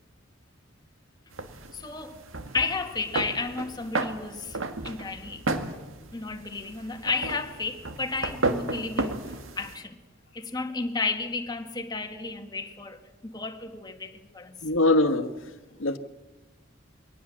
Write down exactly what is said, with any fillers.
So I have faith. I am not somebody who is entirely not believing on that. I have faith, but I do believe in action. It's not entirely, we can't sit idly and wait for God to do everything for us. No, no, no. Look,